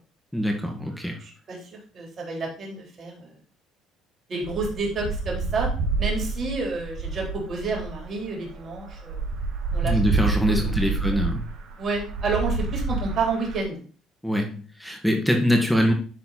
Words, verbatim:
D'accord, OK. Je suis pas sûre que ça vaille la peine de faire, heu, des grosses détox comme ça, même si, heu, j'ai déjà proposé à mon mari, heu, les dimanches, heu, on l'a De faire journée sans téléphone, heu ouais, alors on le fait plus quand on part en week-end. Ouais, mais peut-être naturellement